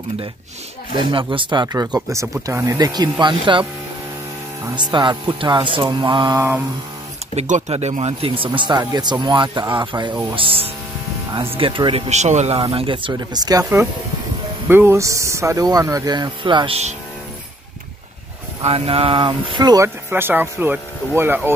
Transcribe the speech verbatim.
there. Then we have to start work up this, so put on the decking on top and start put on some um the gutter them and things, so I start get some water off my house and get ready for shower lawn and get ready for scaffold. Bruce are the one we're going flash and um float, flash and float, the wall